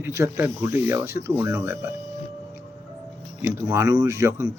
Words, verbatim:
কিছু একটা ঘটে যাওয়া সে তো অন্য ব্যাপার, কিন্তু মানুষ যখন